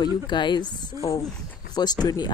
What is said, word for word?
for you guys of first twenty